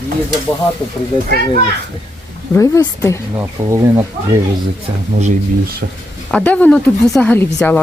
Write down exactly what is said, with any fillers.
Її забагато, прийдеться вивезти. Вивезти? Так, да, половина вивезеться, може і більше. А де воно тут взагалі взяло?